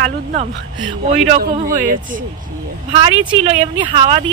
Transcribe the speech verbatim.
আলুর দম ওই রকম হয়েছে, ভারী ছিল, এমনি হাওয়া দিয়ে